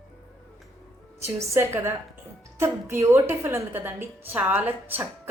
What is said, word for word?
చూసారు కదా, ఎంత బ్యూటిఫుల్ ఉంది కదండి, చాలా చక్కగా